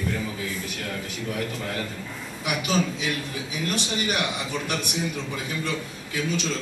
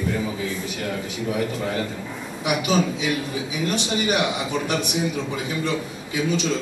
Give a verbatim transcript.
Esperemos que, que, sea, que sirva esto para adelante, ¿no? Gastón, el, el no salir a, a cortar centros, por ejemplo, que es mucho lo